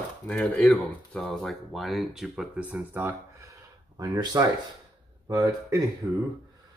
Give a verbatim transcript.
and they had eight of them. So I was like, why didn't you put this in stock on your site? But anywho,